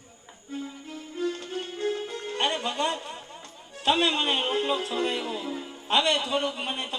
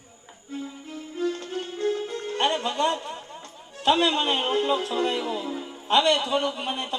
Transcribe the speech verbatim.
અરે ભગત, તમે મને રોટલો ખવડાવ્યો, હવે થોડુંક મને